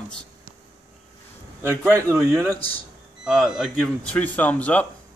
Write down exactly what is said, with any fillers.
They're great little units. Uh, I give them two thumbs up.